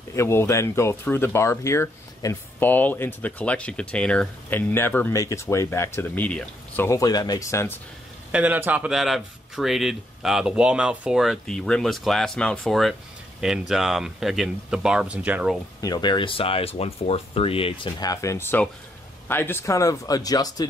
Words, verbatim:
It will then go through the barb here and fall into the collection container and never make its way back to the media. So hopefully that makes sense. And then on top of that, I've created uh, the wall mount for it, the rimless glass mount for it, and um, again, the barbs in general, you know, various size, one fourth, three eighths, and half inch. So I just kind of adjusted